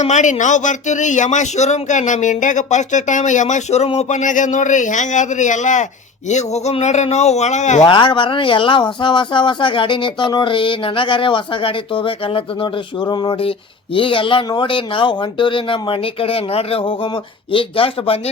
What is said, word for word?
ಮಾಡಿ ನಾವು ಬರ್ತೀವ್ರಿ ಯಮ ಶೋರೂಮ್ಗೆ. ನಮ್ಮ ಇಂಡಿಯಾಗ ಫಸ್ಟ್ ಟೈಮ್ ಯಮ ಶೋರೂಮ್ ಓಪನ್ ಆಗ್ಯದ ನೋಡ್ರಿ. ಹೆಂಗಾದ್ರಿ ಎಲ್ಲ ಈಗ ಹೋಗಮ್ ನೋಡ್ರಿ. ನಾವು ಒಳಗ ಒಳಗ ಬರೋಣ ಎಲ್ಲಾ ಹೊಸ ಹೊಸ ಹೊಸ ಗಾಡಿ ನಿಂತಾವ ನೋಡ್ರಿ. ನನಗಾರೆ ಹೊಸ ಗಾಡಿ ತಗೋಬೇಕು ಅನ್ನತ್ತದ ನೋಡ್ರಿ ಶೋರೂಮ್ ನೋಡಿ. ಈಗೆಲ್ಲ ನೋಡಿ ನಾವು ಹೊಂಟಿವ್ರಿ ನಮ್ಮ ಮನಿ ಕಡೆ. ನಡ್ರಿ ಹೋಗಮ್. ಈಗ ಜಸ್ಟ್ ಬಂದಿ